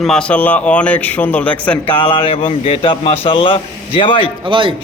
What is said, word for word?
মাশাআল্লাহ অনেক সুন্দর দেখছেন কালার এবং গেটআপ মাশাআল্লাহ। জিয়া ভাই ভাই